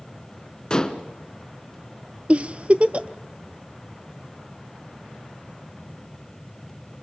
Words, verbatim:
(no speech)